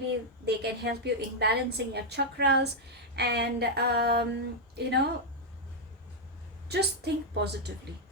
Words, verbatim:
They can help you in balancing your chakras, and um, you know, just think positively.